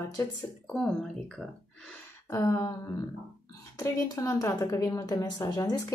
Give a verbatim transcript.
Faceți cum? Adică... Um, trei dintr-una în dată, că vin multe mesaje. Am zis că